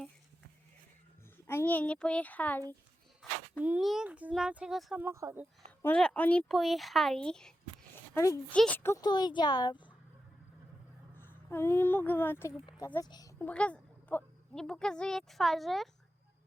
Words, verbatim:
A nie, nie pojechali. Nie znam tego samochodu. Może oni pojechali, ale gdzieś go tu widziałem. Ale nie mogę wam tego pokazać. Nie, pokaz po, nie pokazuję twarzy.